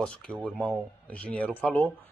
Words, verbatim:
que o irmão engenheiro falou,